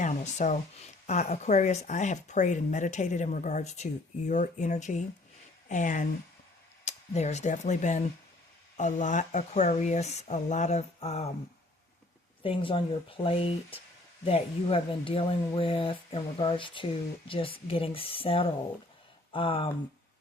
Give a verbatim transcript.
channel. So uh, Aquarius, I have prayed and meditated in regards to your energy, and there's definitely been a lot, Aquarius, a lot of um, things on your plate that you have been dealing with in regards to just getting settled. Um,